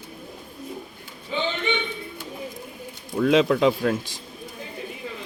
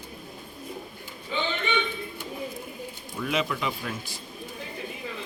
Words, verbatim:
ಒಳ್ಳೆ ಪಟ ಫ್ರೆಂಡ್ಸ್.